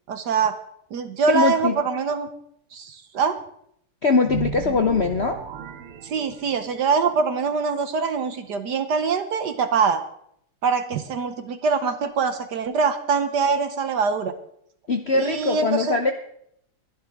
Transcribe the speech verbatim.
O sea, yo Que, la dejo por multi- lo menos, ¿ah? que multiplique su volumen, ¿no? Sí, sí, o sea, yo la dejo por lo menos unas dos horas en un sitio bien caliente y tapada, para que se multiplique lo más que pueda, o sea, que le entre bastante aire a esa levadura. Y qué rico Y cuando entonces, sale.